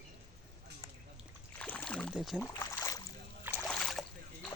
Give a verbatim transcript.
দেখেন